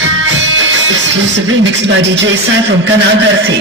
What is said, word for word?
Exclusively mixed by D J Sai from Kanagarthi.